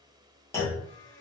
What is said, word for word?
(no speech)